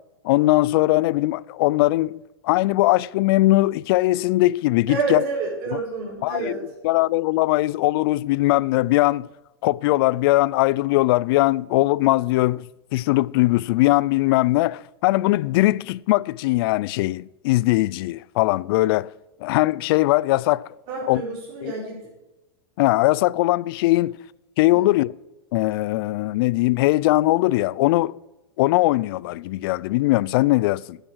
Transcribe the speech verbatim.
Ondan sonra ne bileyim onların aynı bu Aşk-ı Memnu hikayesindeki gibi git Evet, gel. evet, biraz onu. Hayır Evet. beraber olamayız oluruz bilmem ne. Bir an kopuyorlar bir an ayrılıyorlar bir an olmaz diyor suçluluk duygusu bir an bilmem ne. Hani bunu diri tutmak için yani şeyi izleyiciyi falan böyle hem şey var yasak Hak ol- duygusunu yani git. ha, yasak olan bir şeyin şey olur ya e, ne diyeyim heyecanı olur ya onu ona oynuyorlar gibi geldi. Bilmiyorum sen ne dersin?